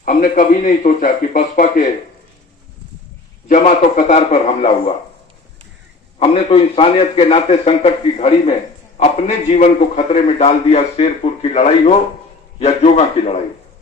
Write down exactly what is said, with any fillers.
हमने कभी नहीं सोचा कि बसपा के जमात और कतार पर हमला हुआ। हमने तो इंसानियत के नाते संकट की घड़ी में अपने जीवन को खतरे में डाल दिया। शेरपुर की लड़ाई हो या जोगा की लड़ाई।